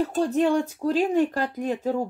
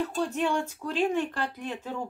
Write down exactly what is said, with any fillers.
Легко делать куриные котлеты, рубленые.